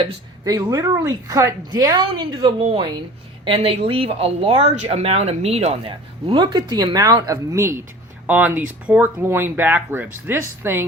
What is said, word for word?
they literally cut down into the loin and they leave a large amount of meat on that. Look at the amount of meat on these pork loin back ribs. This thing